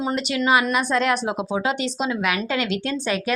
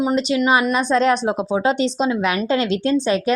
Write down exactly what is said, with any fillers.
ముందు చిన్న అన్నా సరే అసలు ఒక ఫోటో తీసుకొని వెంటనే విత్ ఇన్ సెకండ్